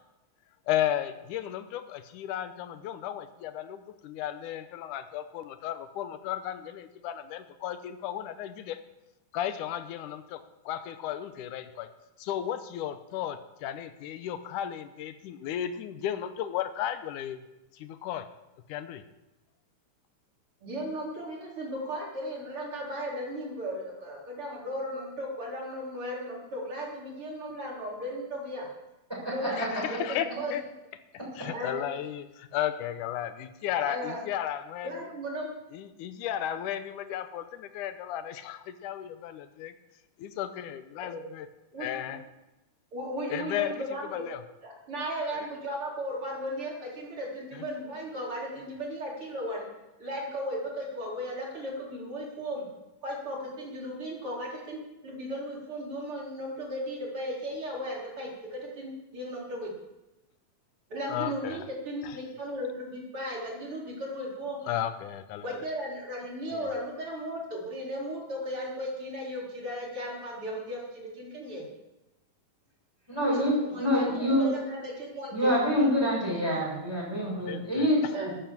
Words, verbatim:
eh jeng nam tok a chiran kama jong na wa chi ba lu duk dunya le to la ngan ko motor ko pol motor kan gene chi bana ben ko ko chin ko na da judet kai chonga jeng nam tok kwa ke ko un ke rai ko so what's your thought chane ke yo khale ke thing le thing jeng nam tok war kai wala chi be ko to kan ri jeng nam tok itu se ko ke la ka ba la ni ko ko dang dor nam tok ko dang nam wer nam tok la ti jeng nam la no ben tok ya Alai, okay, kalau istiara, istiara, when istiara, when you macam apa tu nak kata ada jauh je balas, it's okay, that's good. Eh, eh, ben, kita balik. Nah, yang menjawab korban dia, macam kita tunjukkan, main kau ada tunjukkan ni hati lawan, lain kau wei betul kau wei ada kalau kau biru form, kau kau kita jurubin kau ada kan lebih kalau form dua mana nombor gadi depan saya wei ada kai kita tu yang nombor wei. Lang ni jadi ni kalau lebih baik, lagi ni bikin lebih form. Ah, okay. Wajar orang ni orang tu kan muat tu, beri ni muat tu kaya apa Cina yuk Cina jam diam diam Cina Cina kan ye. No, no, you you you are doing good at the yeah, you are doing good. It is.